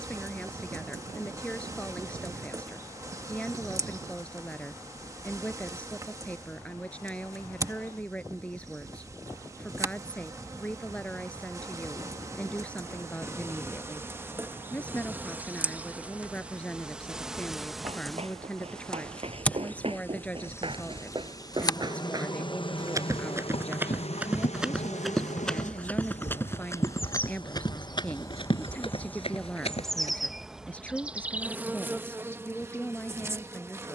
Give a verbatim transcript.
clasping her hands together, and the tears falling still faster. The envelope enclosed a letter, and with it a slip of paper on which Naomi had hurriedly written these words: "For God's sake, read the letter I send to you, and do something about it immediately." Miss Meadowcroft and I were the only representatives of the family at the farm who attended the trial. Once more the judges consulted, and once more they overruled our objection. In that case, you will lose your pen, and none of you will find Ambrose king. He tends to give the alarm, he answered. As true as God is, you will feel my hand on your